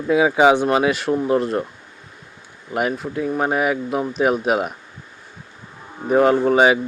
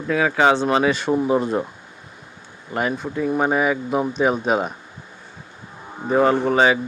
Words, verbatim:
footing এর কাজ মানে সৌন্দর্য, লাইন ফুটিং মানে একদম তেলতেলা, দেওয়ালগুলো